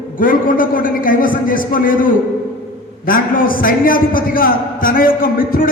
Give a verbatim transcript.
గోల్కొండ కోటని కైవసం చేసుకోలేదు. దాంట్లో సైన్యాధిపతిగా తన యొక్క మిత్రుడు